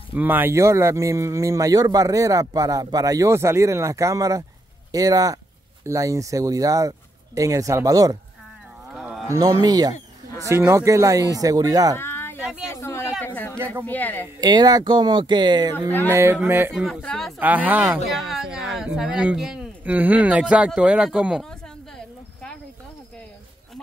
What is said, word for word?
mayor, la, mi, mi mayor barrera para, para yo salir en las cámaras era la inseguridad en El Salvador. No mía, sino que la inseguridad. Era como que me, me, ajá, exacto, era como